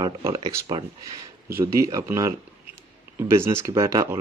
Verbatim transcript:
और एक्सपांड। যদি আপনার বিজনেস কিবা এটা